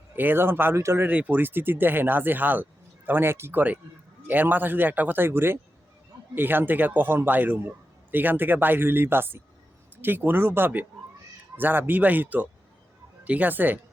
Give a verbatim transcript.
এ যখন পাবলিক টয়লেটের এই পরিস্থিতি দেখে না যে হাল, তখন এ কী করে, এর মাথা শুধু একটা কথাই ঘুরে, এখান থেকে কখন বাইর হমু, এখান থেকে বাইর হইলেই বাঁচি। ঠিক অনুরূপভাবে যারা বিবাহিত, ঠিক আছে,